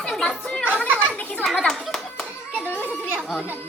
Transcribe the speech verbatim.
맞추려고 하는 것 같은데 계속 안 맞아. 그냥 놀면서 둘이 하고.